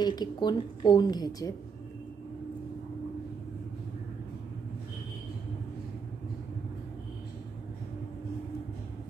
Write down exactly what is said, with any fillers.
एक एक कोण ओवून घ्यायचे.